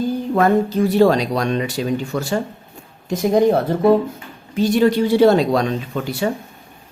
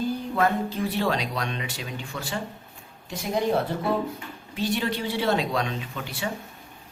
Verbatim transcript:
One Q zero भनेको one hundred seventy four छ। त्यसै गरी हजुरको पी जिरो क्यू जिरो भनेको वान हन्ड्रेड फोर्टी छ।